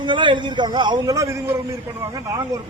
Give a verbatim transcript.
அவங்க எல்லாம் எழுதியிருக்காங்க, அவங்க எல்லாம் விதிமுறை மீறி பண்ணுவாங்க. நாங்க ஒரு